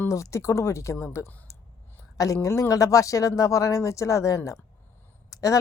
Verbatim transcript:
നിർത്തിക്കൊണ്ട് പൊരിക്കുന്നുണ്ട്. അല്ലെങ്കിൽ നിങ്ങളുടെ ഭാഷയിൽ എന്താ പറയണതെന്ന് വെച്ചാൽ അത് തന്നെ.